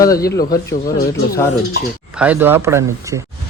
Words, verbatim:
જેટલો ખર્ચો કરો એટલો સારો જ છે, ફાયદો આપણાને જ છે.